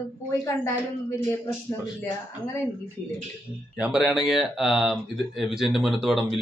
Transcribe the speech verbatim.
പോയി കണ്ടാലും വലിയ പ്രശ്നമില്ല, അങ്ങനെ എനിക്ക് ഫീൽ ചെയ്തു. ഞാൻ പറയുകയാണെങ്കിൽ ഇത് വിജയന്റെ മുന്നത്തെ പടം